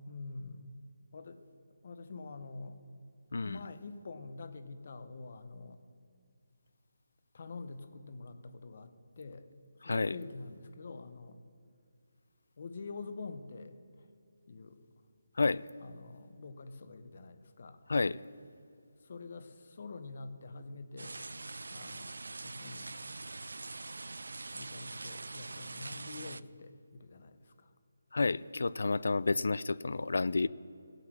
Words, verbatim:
うん、わた私もあの、うん、前いっぽんだけギターをあの頼んで作ってもらったことがあって、それケーキなんですけど、はい、あのオジー・オズボーンっていう、はい、あのボーカリストがいるじゃないですか。はい、それがソロになって初めてあのランディ・ローズっているじゃないですか。はい、今日たまたま別の人ともランディ